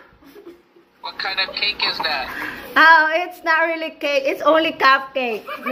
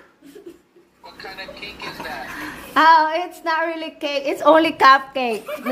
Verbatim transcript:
What kind of cake is that? Oh, it's not really cake. It's only cupcake.